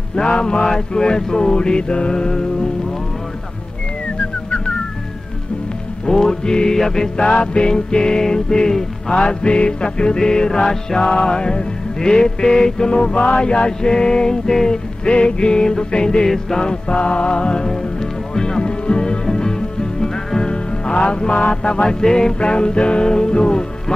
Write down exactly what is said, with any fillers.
na mais cruel solidão. O dia vem estar bem quente, às vezes tá frio de rachar. De peito não vai a gente, seguindo sem descansar. As matas vai sempre andando,